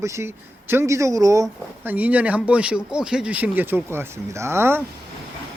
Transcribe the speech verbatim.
번씩 정기적으로 한 이 년에 한 번씩은 꼭 해주시는 게 좋을 것 같습니다.